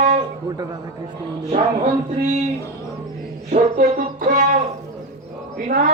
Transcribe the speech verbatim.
সংহন্ত্রী সত্য দুঃখ বিনা